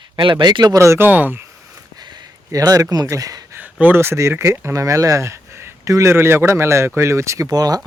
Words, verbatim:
மேலே பைக்கில் போகிறதுக்கும் இடம் இருக்குது மக்களே, ரோடு வசதி இருக்குது. நம்ம மேலே டூ வீலர் வழியாக கூட மேலே கோயில் உச்சிக்கு போகலாம்.